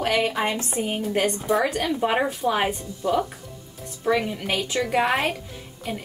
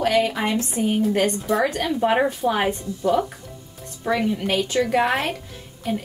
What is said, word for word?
I'm seeing this Birds and Butterflies book, Spring Nature Guide, and